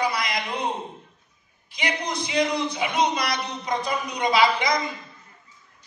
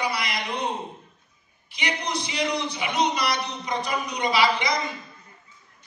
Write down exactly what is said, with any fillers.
मायालु केपु सेरु झलु माधु प्रचण्डु र बाबुराम